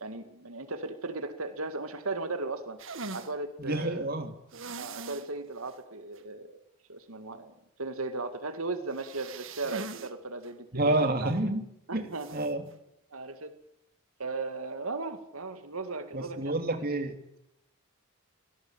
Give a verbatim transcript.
يعني يعني انت فرق- فرقتك جاهزه، مش محتاج مدرب اصلا. على قولة دي حقيقة اه. على قولة سيد العاطفي، آه، شو اسمه المو... فيلم سيد العاطفي، هات لي وزه ماشيه في الشارع تدرب فرقه زي دي تجيبها. اه اه. عرفت؟ فما بعرف ما بعرف الوضع بس الوضع كان بقول لك ايه،